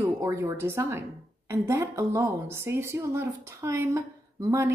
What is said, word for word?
or your design. And that alone saves you a lot of time, money,